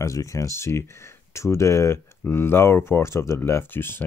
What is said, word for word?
as we can see, to the lower part of the left, you